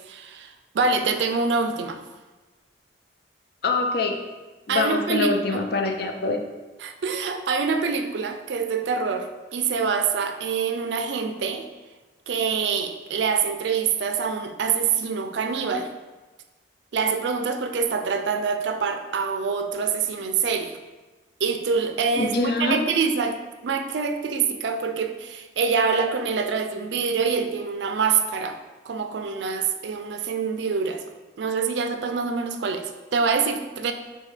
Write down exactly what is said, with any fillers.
Vale, te tengo una última. Ok, Hay una vamos con la última película, para ya poder. hay una película que es de terror y se basa en un agente que le hace entrevistas a un asesino caníbal. Le hace preguntas porque está tratando de atrapar a otro asesino en serie. Y tú, es muy Ya. característica, muy característica porque ella habla con él a través de un vidrio y él tiene una máscara, como con unas, eh, unas hendiduras. No sé si ya sepas más o menos cuál es. Te voy a decir tres.